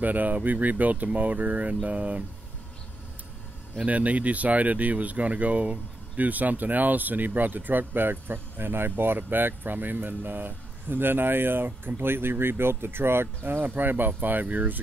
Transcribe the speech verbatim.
But uh, we rebuilt the motor, and uh, and then he decided he was going to go do something else, and he brought the truck back, from, and I bought it back from him, and uh, and then I uh, completely rebuilt the truck uh, probably about five years ago.